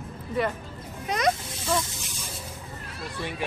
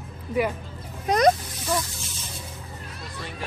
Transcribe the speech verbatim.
There. Hey? Go.